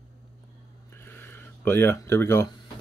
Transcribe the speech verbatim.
But yeah, there we go.